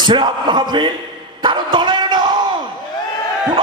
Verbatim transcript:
সিরাত মাহফিল কারো দলের নয়।